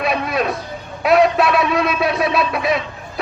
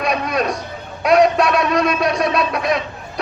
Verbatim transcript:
years. O F W leaders and advocates